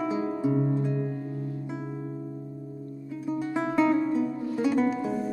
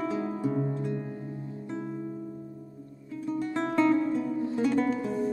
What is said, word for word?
(no speech)